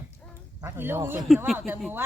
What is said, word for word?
พัด อี โล โล ยิ้มก็เว้าแต่เมื่อวาน